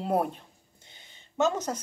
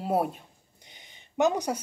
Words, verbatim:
moño. Vamos a hacer